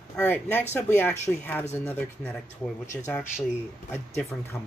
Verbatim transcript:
Alright, next up we actually have is another Kinetic toy, which is actually a different company.